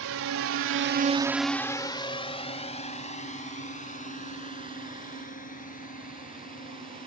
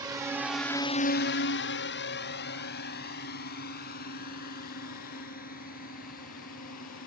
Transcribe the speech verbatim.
(no speech)